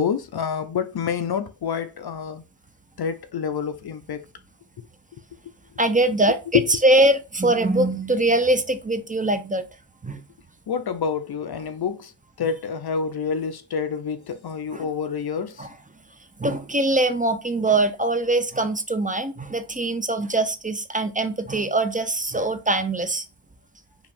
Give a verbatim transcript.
uh, but may not quite uh, that level of impact. I get that. It's rare for a book to really stick with you like that. What about you? Any books that have really stayed with uh, you over the years? To Kill a Mockingbird always comes to mind. The themes of justice and empathy are just so timeless.